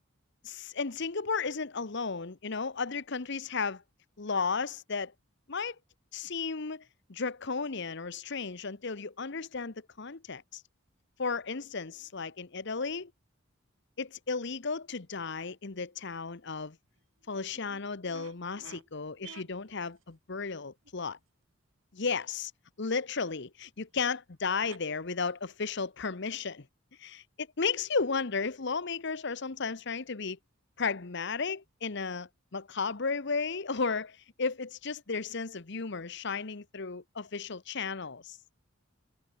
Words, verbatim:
S- And Singapore isn't alone, you know, other countries have laws that might seem draconian or strange until you understand the context. For instance, like in Italy, it's illegal to die in the town of Falciano del Masico if you don't have a burial plot. Yes, literally, you can't die there without official permission. It makes you wonder if lawmakers are sometimes trying to be pragmatic in a macabre way, or if it's just their sense of humor shining through official channels.